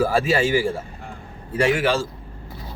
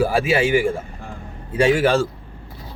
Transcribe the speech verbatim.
అది హైవే కదా, ఇది హైవే కాదు.